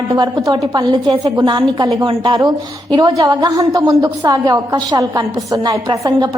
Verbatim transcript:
Work తోటి పనులు చేసే గుణాన్ని కలిగి ఉంటారు. ఈరోజు అవగాహనతో ముందుకు సాగే అవకాశాలు కనిపిస్తున్నాయి. ప్రసంగ